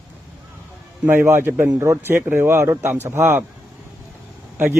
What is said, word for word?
ไม่ว่าจะเป็นรถเช็คหรือว่ารถตามสภาพ